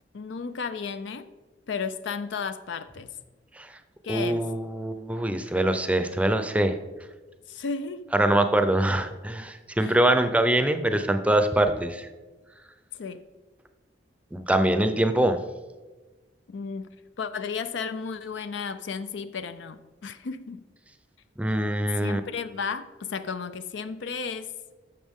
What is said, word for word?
Nunca viene, pero está en todas partes. ¿Qué es? Uy, este me lo sé, este me lo sé. Sí. Ahora no me acuerdo. Siempre va, nunca viene, pero está en todas partes. Sí. También el tiempo. Mm, podría ser muy buena opción, sí, pero no. Mm, Siempre va, o sea, como que siempre es.